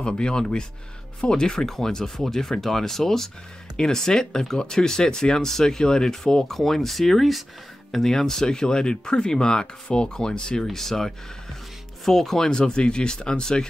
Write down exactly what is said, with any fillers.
and beyond with four different coins of four different dinosaurs in a set. They've got two sets, the uncirculated four coin series and the uncirculated Privy Mark four coin series. So four coins of the just uncirculated